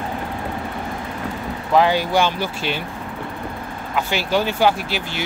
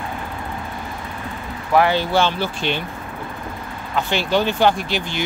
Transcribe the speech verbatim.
by where I'm looking, I think the only thing I could give you